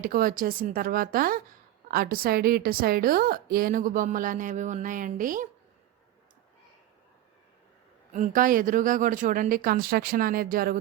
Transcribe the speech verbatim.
బయటకు వచ్చేసిన తర్వాత అటు సైడ్ ఇటు సైడు ఏనుగు బొమ్మలు అనేవి ఉన్నాయండి. ఇంకా ఎదురుగా కూడా చూడండి కన్స్ట్రక్షన్ అనేది జరుగుతుంది.